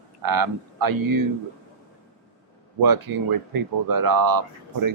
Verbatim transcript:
Um, are you working with people that are putting